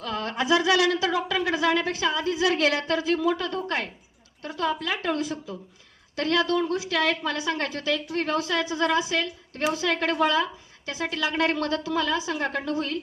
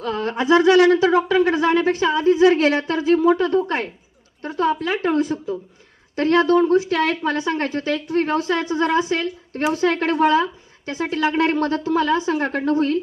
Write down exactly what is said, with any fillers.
आजार झाल्यानंतर डॉक्टरांकडे जाण्यापेक्षा आधी जर गेला तर जी मोठा धोका आहे तर तो आपला टळू शकतो. तर ह्या दोन गोष्टी आहेत मला सांगायच्या होत्या. एक तुम्ही व्यवसायाचं जर असेल तर व्यवसायाकडे वळा, त्यासाठी लागणारी मदत तुम्हाला संघाकडनं होईल.